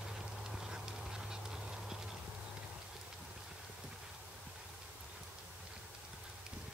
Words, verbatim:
(no speech)